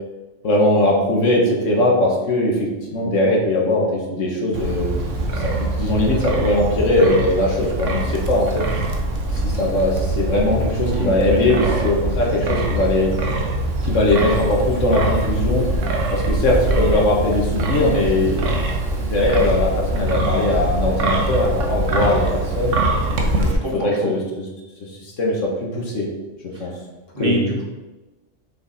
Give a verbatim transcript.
vraiment approuvé et cetera parce qu'effectivement derrière il peut y avoir des des choses, heu, ça disons limite ça pourrait empirer, heu, la chose quoi. On sait pas en fait si ça va si c'est vraiment quelque chose qui va aider ou si c'est au contraire quelque chose qui va les qui va les mettre encore plus dans la confusion. Parce que certes, ils peuvent leur rappeler des souvenirs, mais derrière la personne elle va parler à un ordinateur, elle va pas voir les personnes. Il faudrait que ce ce ce système soit plus poussé, je pense. Oui, du coup.